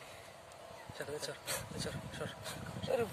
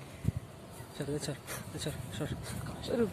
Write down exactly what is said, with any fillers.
sir sir sir sir